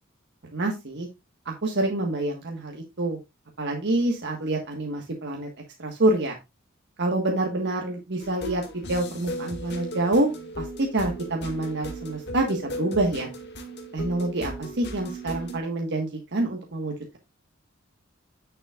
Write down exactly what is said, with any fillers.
Pernah sih, aku sering membayangkan hal itu, apalagi saat lihat animasi planet ekstra surya. Kalau benar-benar bisa lihat detail permukaan planet jauh, pasti cara kita memandang semesta bisa berubah ya. Teknologi apa sih yang sekarang paling menjanjikan untuk mewujudkan?